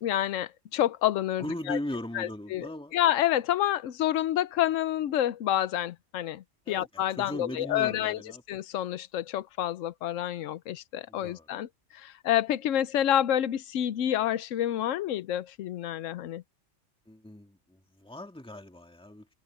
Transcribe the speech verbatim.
Yani çok alınırdı Gurur duymuyorum gerçekten. buradan Eee, ama. ya, evet ama zorunda kanıldı bazen, hani, Evet, ya, fiyatlardan çocuğum ve dolayı. bilmiyorum yani ne Öğrencisin yapayım. sonuçta, çok fazla paran yok, işte, o Ya. yüzden. Eee, peki mesela böyle bir CD arşivin var mıydı filmlerle, hani? Imm, vardı galiba ya.